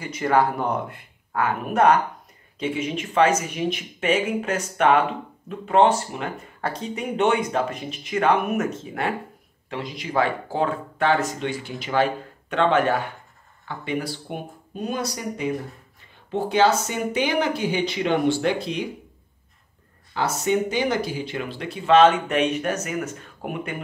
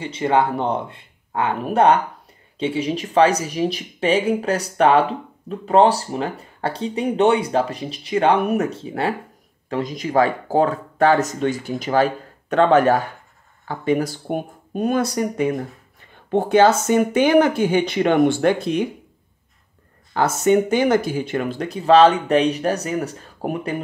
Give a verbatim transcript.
retirar nove? Ah, não dá. O que, que a gente faz? A gente pega emprestado do próximo, né? Aqui tem dois, dá para a gente tirar um daqui, né? Então a gente vai cortar esse dois aqui, a gente vai trabalhar apenas com uma centena. Porque a centena que retiramos daqui, a centena que retiramos daqui vale dez dezenas. Como temos